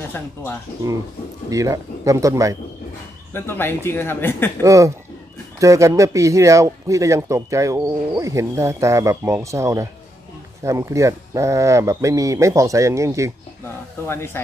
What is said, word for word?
ช่างตัวอืมดีแล้วเริ่มต้นใหม่เริ่มต้นใหม่จริงๆนะครับเออเจอกันเมื่อปีที่แล้วพี่ก็ยังตกใจโอ้ยเห็นหน้าตาแบบหมองเศร้านะหน้ามันเครียดหน้าแบบไม่มีไม่ผ่องใสอย่างนี้จริงๆตัววันนี้ใส